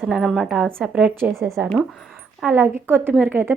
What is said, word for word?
చేస్తున్నాను అనమాట, సెపరేట్ చేసేసాను. అలాగే కొత్తిమీరకి అయితే